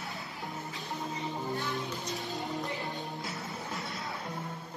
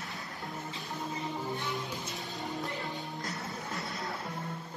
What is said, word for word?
(no speech)